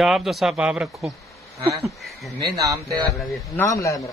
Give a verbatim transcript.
आप दस आप आप रखो। हाँ मैं नाम तेरा नाम ला मेरा।